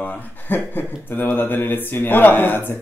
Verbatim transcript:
Sei devo dare le lezioni a, a